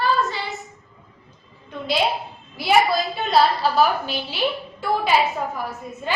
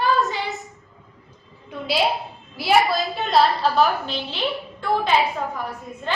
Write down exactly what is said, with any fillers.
houses. Today we are going to learn about mainly two types of houses, right?